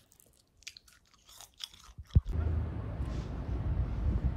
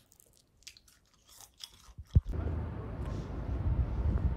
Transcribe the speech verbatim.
(no speech)